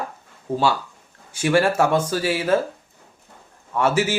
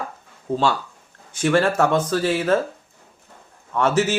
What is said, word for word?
ഉമ ശിവനെ തപസ്സു ചെയ്ത് അതിഥി